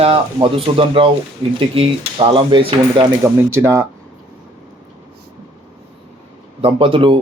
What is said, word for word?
మధుసూదన్ రావు ఇంటికి తాళం వేసి ఉండడాన్ని గమనించిన దంపతులు